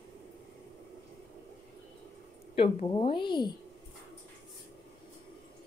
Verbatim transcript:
Good boy.